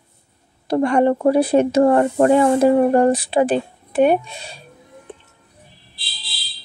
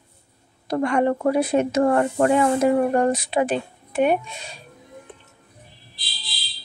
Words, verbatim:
তো ভালো করে সেদ্ধ হওয়ার পরে আমাদের নুডলসটা দেখতে